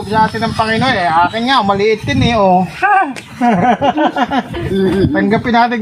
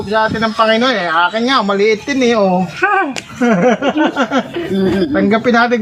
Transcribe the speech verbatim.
Sa atin ng Panginoon eh, akin nga, maliit din eh, oh. Tanggapin natin.